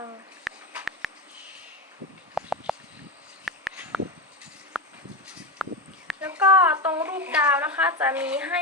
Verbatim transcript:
แล้วก็ตรงรูปดาวนะคะจะมีให้